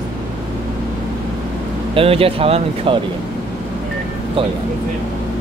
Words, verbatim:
有没有觉得台湾很可怜？对。